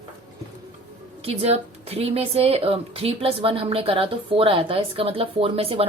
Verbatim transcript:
कि जब थ्री में से थ्री प्लस वन हमने करा तो फोर आया था, इसका मतलब फोर में से वन